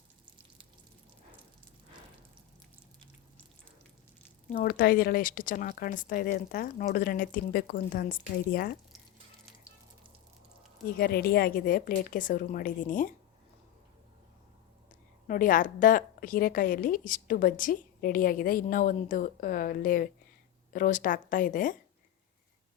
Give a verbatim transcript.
ನೋಡ್ತಾ ಇದ್ದೀರಲ್ಲ ಎಷ್ಟು ಚೆನ್ನಾಗಿ ಕಾಣಿಸ್ತಾ ಇದೆ ಅಂತ. ನೋಡಿದ್ರೇ ತಿನ್ನಬೇಕು ಅಂತ ಅನಿಸ್ತಾ ಇದೆಯಾ? ಈಗ ರೆಡಿ ಆಗಿದೆ, ಪ್ಲೇಟ್ಗೆ ಸರ್ವ್ ಮಾಡಿದ್ದೀನಿ. ನೋಡಿ, ಅರ್ಧ ಹೀರೆಕಾಯಲ್ಲಿ ಇಷ್ಟು ಬಜ್ಜಿ ರೆಡಿಯಾಗಿದೆ. ಇನ್ನೂ ಒಂದು ಲೇ ರೋಸ್ಟ್ ಆಗ್ತಾ ಇದೆ.